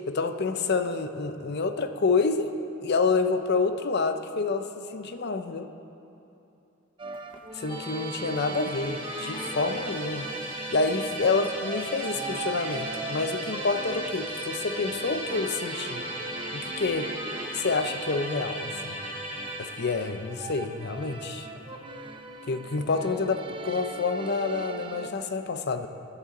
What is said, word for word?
eu tava pensando em, em, em outra coisa e ela levou pra outro lado que fez ela se sentir mal, entendeu? Sendo que não tinha nada a ver, de forma nenhuma. E aí ela me fez esse questionamento. Mas o que importa era o quê? Você pensou o que eu senti? O que, que você acha que é o real? Assim? E é, não sei, realmente. O que importa muito é da, como a forma da, da, da imaginação é passada.